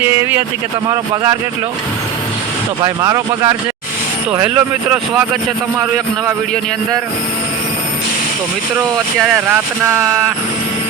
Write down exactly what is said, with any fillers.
એવી હતી કે તમારો પગાર કેટલો? તો ભાઈ મારો પગાર છે. તો હેલો મિત્રો, સ્વાગત છે તમારું એક નવા વિડીયોની અંદર. તો મિત્રો અત્યારે રાતના